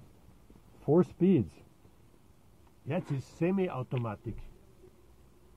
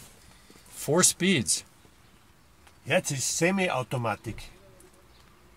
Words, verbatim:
Four speeds. Yeah, it's semi-automatic.